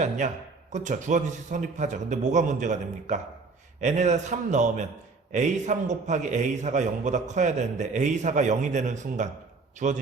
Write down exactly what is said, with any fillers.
않냐? 그쵸? 주어진식 성립하죠. 근데 뭐가 문제가 됩니까? n에다 삼 넣으면 에이 삼 곱하기 에이 사가 영보다 커야 되는데 에이 사가 영이 되는 순간 주어진